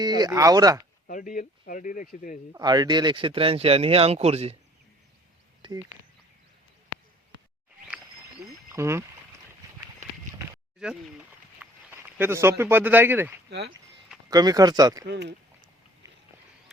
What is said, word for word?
आवरा आरडीएल आरडीएल एकशे त्र्याऐंशी आरडीएल एकशे त्र्याऐंशी आणि हे अंकुरची. ठीक. हम्म हे तर सोपी पद्धत आहे की रे, कमी खर्चात.